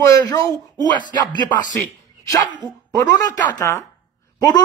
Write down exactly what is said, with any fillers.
voyage ou est-ce qu'il a bien passé? Chaque, pendant un caca, pendant